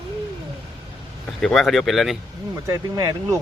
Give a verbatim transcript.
เดี๋ยวว่าเขาเดียวเป็นแล้วนี่หัวใจตึงแม่ตึงลูก